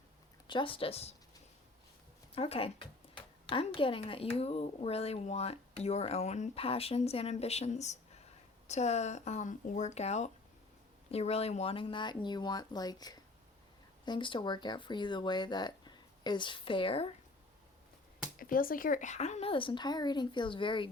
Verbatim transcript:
Justice. Okay. I'm getting that you really want your own passions and ambitions to um, work out. You're really wanting that, and you want, like, things to work out for you the way that is fair. It feels like you're, I don't know, this entire reading feels very